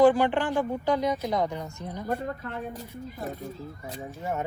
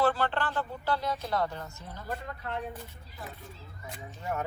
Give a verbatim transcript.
ਹੋਰ ਮਟਰਾਂ ਦਾ ਬੂਟਾ ਲਿਆ ਕੇ ਲਾ ਦੇਣਾ ਸੀ ਹਨਾ। ਮਟਰ ਖਾ ਜਾਂਦੀ ਸੀ, ਖਾ ਜਾਂਦੀ ਸੀ, ਖਾ ਜਾਂਦੀ